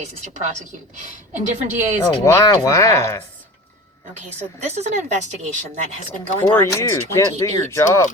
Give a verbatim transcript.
cases to prosecute, and different D As oh, can wow, make different wow. calls. Okay, so this is an investigation that has been going Poor on you. since twenty eighteen. Can't do your job.